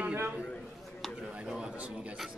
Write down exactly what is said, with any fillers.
You know, I know obviously you guys